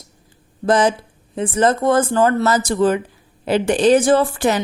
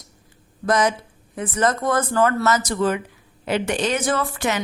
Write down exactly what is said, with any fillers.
But his luck was not much good. At the age of ten,